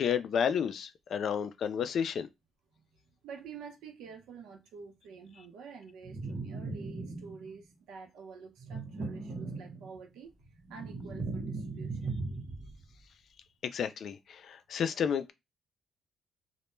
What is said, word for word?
shared values around conversation. But we must be careful not to frame hunger and waste to merely stories that overlook structural issues like poverty and equal food distribution. Exactly. Systemic